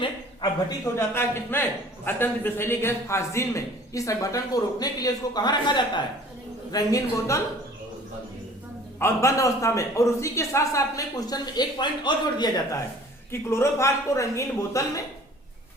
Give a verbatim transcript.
अब घटित हो जाता है किसमें, अत्यंत विषैली गैस फास्जीन में। इस घटन को रोकने के लिए उसको कहाँ रखा जाता है, रंगीन बोतल और बंद अवस्था में। और उसी के साथ साथ में क्वेश्चन में एक पॉइंट और जोड़ दिया जाता है कि क्लोरोफॉर्म को रंगीन बोतल में